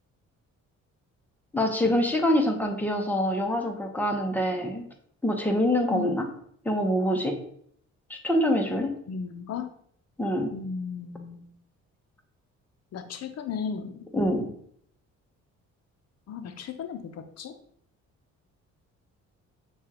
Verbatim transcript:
나 지금 시간이 잠깐 비어서 영화 좀 볼까 하는데, 뭐 재밌는 거 없나? 영화 뭐 보지? 추천 좀 해줄래? 있는 거? 응, 음, 나 최근에, 응. 아, 나 최근에 뭐 봤지?